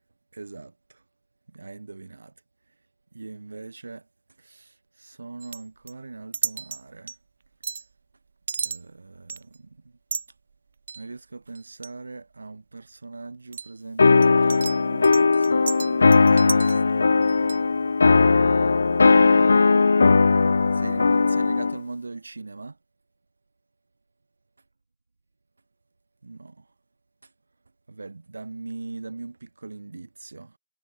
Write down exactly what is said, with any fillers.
Esatto, mi hai indovinato. Io invece sono ancora in alto mare. Eh, non riesco a pensare a un personaggio presente. Cinema? No. Vabbè, dammi, dammi un piccolo indizio.